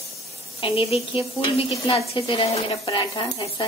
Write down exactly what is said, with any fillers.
And ये देखिए फूल भी कितना अच्छे से रहा है मेरा पराठा। ऐसा